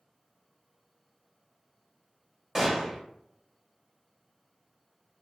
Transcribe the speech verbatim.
(no speech)